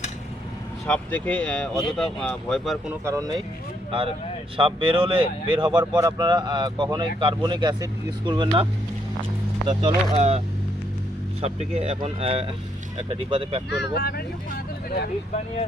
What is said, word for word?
সাপ দেখে অযথা ভয় পাওয়ার কোনো কারণ নেই। আর সাপ বেরোলে বের হবার পর আপনারা কখনোই কার্বনিক অ্যাসিড ইউজ করবেন না। তা চলো সাপটিকে এখন একটা ডিব্বাতে প্যাক করে নেবো।